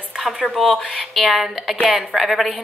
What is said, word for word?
comfortable. And again, for everybody who